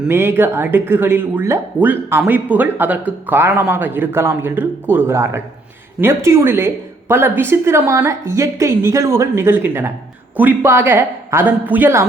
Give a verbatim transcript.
மேக அடுக்குகளில் உள்ள உள் அமைப்புகள் அதற்கு காரணமாக இருக்கலாம் என்று கூறுகிறார்கள். நெப்டியூனிலே பல விசித்திரமான இயற்கை நிகழ்வுகள் நிகழ்கின்றன. குறிப்பாக அதன் புயல்